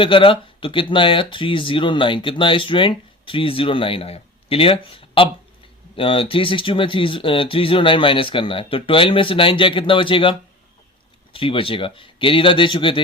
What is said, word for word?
करा तो कितना आया थ्री जीरो नाइन, कितना आया स्टूडेंट थ्री जीरो नाइन आया। क्लियर। अब थ्री सिक्सटी में थ्री जीरो नाइन माइनस करना है तो ट्वेल्व में से नाइन जाए कितना बचेगा थ्री बचेगा। कैरी दे चुके थे